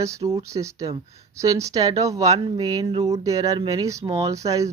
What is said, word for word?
root system. So instead of one main root, there are many small size